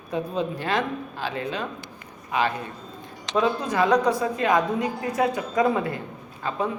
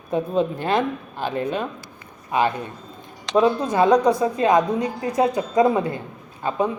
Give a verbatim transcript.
तत्वज्ञान आलेलं आहे. परंतु झालं कसं की आधुनिकतेच्या चक्करमध्ये आपण